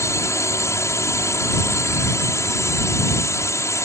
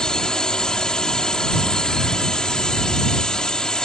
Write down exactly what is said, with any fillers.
(no speech)